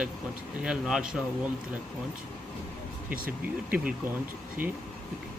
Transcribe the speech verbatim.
Conch, real large home conch. It's a beautiful conch. See,